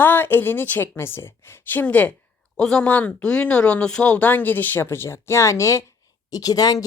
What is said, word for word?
ta elini çekmesi. Şimdi o zaman duyu nöronu soldan giriş yapacak. Yani ikiden